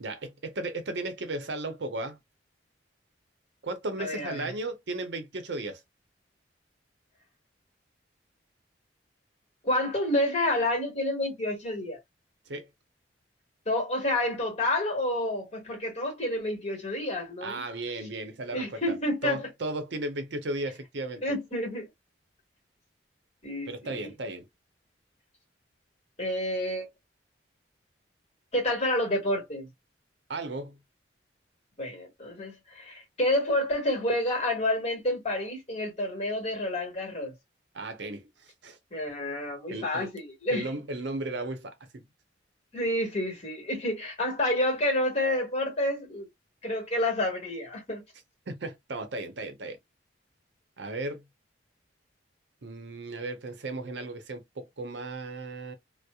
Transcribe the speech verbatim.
Ya, es- esta, te- esta tienes que pensarla un poco, ¿ah? ¿Cuántos A meses ver, a al ver. año tienen veintiocho días? ¿Cuántos meses al año tienen veintiocho días? Sí. To- o sea, en total o pues porque todos tienen veintiocho días, ¿no? Ah, bien, bien, esa es la respuesta. Todos, todos tienen veintiocho días, efectivamente. Sí, Pero está bien, sí. está bien. Eh, ¿qué tal para los deportes? Algo. Bueno, entonces, ¿qué deporte se juega anualmente en París en el torneo de Roland Garros? Ah, tenis. Ah, muy El, el, fácil. el, nom- el nombre era muy fácil. Sí, sí, sí. Hasta yo que no sé de deportes, creo que la sabría. No, está bien, está bien, está bien. A ver, mm, a ver, pensemos en algo que sea un poco más.